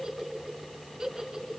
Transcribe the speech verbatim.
(no speech)